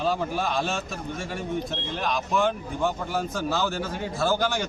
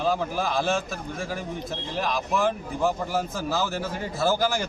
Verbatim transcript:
मला म्हटलं आलं तर विरोधकांनी विचार केला आपण दिबा पाटलांचं नाव देण्यासाठी ठराव का नाही घेतला.